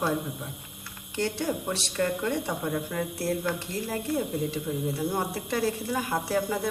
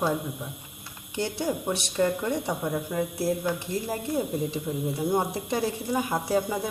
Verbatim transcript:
Oil paper কেটে পরিষ্কার করে তারপর আপনারা তেল বা ঘি লাগিয়ে প্লেটে পরিয়ে দেবেন। আমি অর্ধেকটা রেখে দিলাম, হাতে আপনাদের